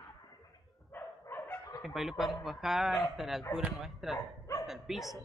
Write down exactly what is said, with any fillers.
En Pailo podemos bajar hasta la altura nuestra, hasta el piso.